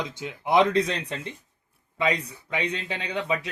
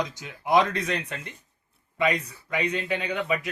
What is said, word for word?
ఆరు డిజైన్స్ అండి. Praise praise ఏంటనే కదా బడ్జెట్